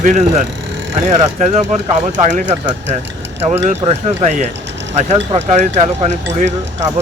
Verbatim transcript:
बिडून झाले आणि रस्त्याचं पण कामं चांगले करतात त्या त्याबद्दल प्रश्नच नाही आहे. अशाच प्रकारे त्या लोकांनी पुढील कामं